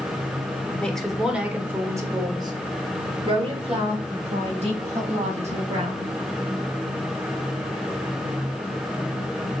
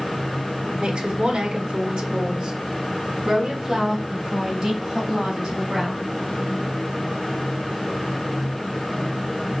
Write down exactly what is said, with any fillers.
Mix with one egg and form into balls. Roll in flour and fry in deep hot lard until brown.